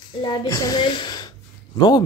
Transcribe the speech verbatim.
La béchamel. Non.